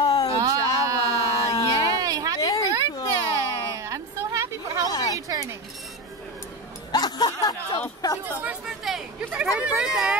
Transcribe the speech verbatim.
Jawa. Yay, happy Very birthday. Cool. I'm so happy for, how old are you turning? I don't know. It's his first birthday. Your first birthday.